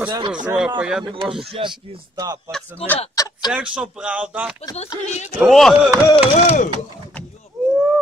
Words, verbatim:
Це жопа, я не можу. Це пізда, пацани. Це якщо правда.